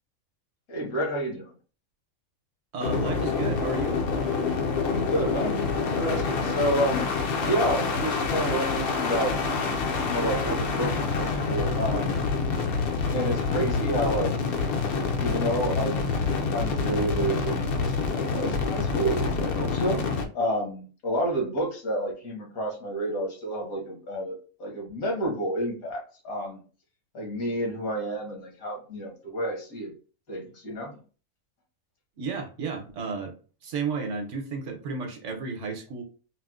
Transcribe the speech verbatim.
Hey, Brett, how you doing? Uh, life is good. How are you? Good. I'm interested. So, um, yeah, just kind of learning about, you know, like, this book. Um, and it's crazy how, like, even though I'm, I'm very good at high school stuff, um, a lot of the books that, like, came across my radar still have, like, a, had a like, a memorable impact on, like, me and who I am and, like, how, you know, the way I see it, things, you know? Yeah, yeah. Uh, same way. And I do think that pretty much every high school